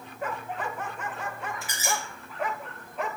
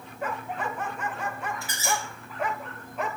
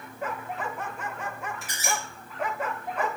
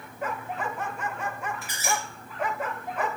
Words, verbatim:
(no speech)